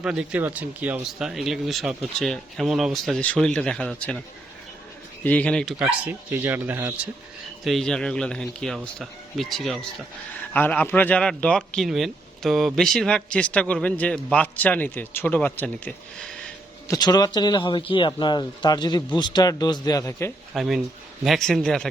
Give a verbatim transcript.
আপনারা দেখতে পাচ্ছেন কি অবস্থা, এগুলো কিন্তু সব হচ্ছে এমন অবস্থা যে শরীরটা দেখা যাচ্ছে না। এই যে এখানে একটু কাটছি, এই জায়গাটা দেখা যাচ্ছে, তো এই জায়গাগুলো দেখেন কি অবস্থা, বিচ্ছিরি অবস্থা। আর আপনারা যারা ডগ কিনবেন তো বেশিরভাগ চেষ্টা করবেন যে বাচ্চা নিতে, ছোট বাচ্চা নিতে। তো ছোট বাচ্চা নিলে হবে কি, আপনার তার যদি বুস্টার ডোজ দেওয়া থাকে, আই মিন ভ্যাকসিন দেওয়া থাকে